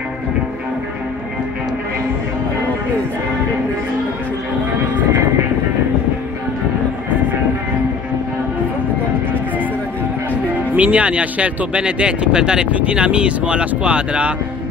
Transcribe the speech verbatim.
Avevo preso, avevo preso per centrali di Mignani ha scelto Benedetti per dare più dinamismo alla squadra.